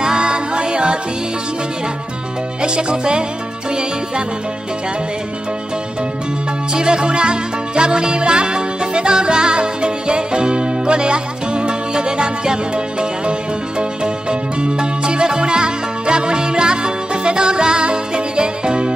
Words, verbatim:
تنهای آتیش میگیرن، عشق کوفه توی این زمان بکرده. چی بخونم جوونیم رفت صدام رفت دیگه، گله از توی دلم جوون بکرده. چی بخونم جوونیم رفت صدام رفت دیگه،